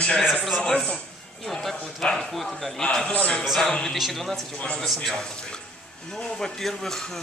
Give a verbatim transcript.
президентом, и вот так вот выходит и далее. И какие планы в две тысячи двенадцатом у команды Samsung? Ну, во-первых,